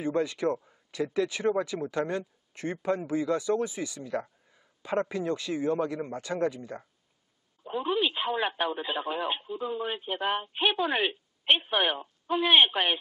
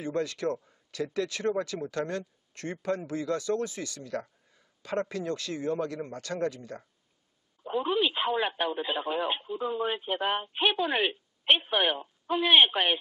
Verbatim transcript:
유발시켜 제때 치료받지 못하면 주입한 부위가 썩을 수 있습니다. 파라핀 역시 위험하기는 마찬가지입니다. 고름이 차올랐다고 그러더라고요. 고름을 제가 세 번을 뺐어요. 성형외과에서.